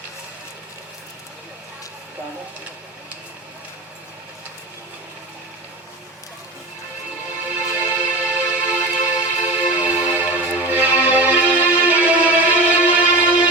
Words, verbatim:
(no speech)